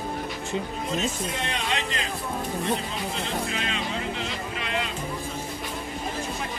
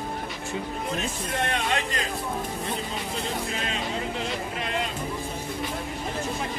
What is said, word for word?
Şu neresi? Yok.